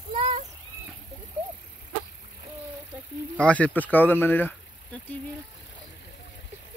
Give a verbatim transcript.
Ah, si hay pescado de menira.